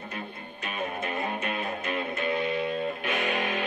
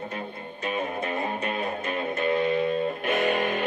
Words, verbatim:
(no speech)